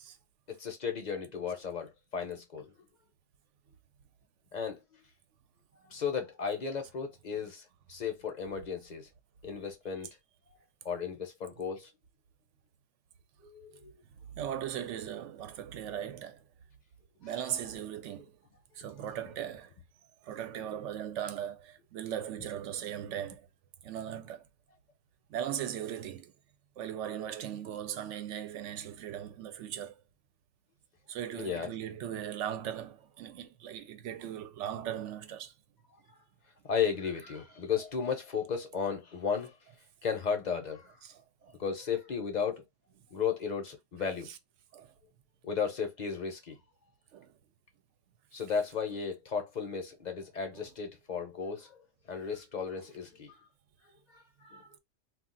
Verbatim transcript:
It's a steady journey towards our final goal. And so that ideal approach is save for emergencies, investment or invest for goals. Yeah, what you said is uh, perfectly right. Balance is everything. So protect, uh, protect your present and uh, build the future at the same time. You know that uh, balance is everything. While you are investing goals and enjoying financial freedom in the future, so it will it Yeah, will lead to a long term. In, in, like it get to long term investors. I agree with you because too much focus on one can hurt the other. Because safety without growth erodes value. Without safety is risky. So that's why a thoughtful mix that is adjusted for goals and risk tolerance is key.